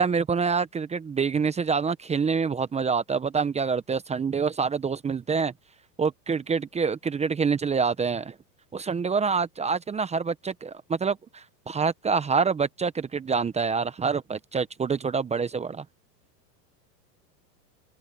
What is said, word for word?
मेरे को ना यार क्रिकेट देखने से ज्यादा ना खेलने में बहुत मजा आता है। पता है हम क्या करते हैं, संडे को सारे दोस्त मिलते हैं और क्रिकेट के क्रिकेट खेलने चले जाते हैं। वो संडे को ना आज आजकल ना हर बच्चा, मतलब भारत का हर बच्चा क्रिकेट जानता है यार, हर बच्चा, छोटे छोटा बड़े से बड़ा।